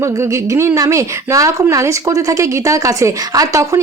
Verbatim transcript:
গিন্নির নামে নানা রকম নালিশ করতে থাকে গীতার কাছে। আর তখন